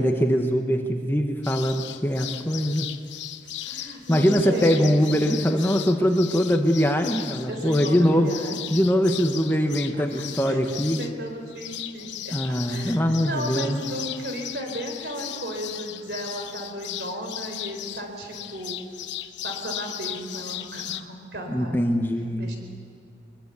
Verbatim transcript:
daqueles Uber que vive falando que é as coisas. Imagina você pega um Uber e fala, não, eu sou produtor da Billie Eilish. Porra, de novo, de novo esses Uber inventando história aqui. Ah, pelo amor de Deus. Mas o clipe é bem aquela coisa dela tá doidona e ele tá tipo passando a vez, né? Entendi.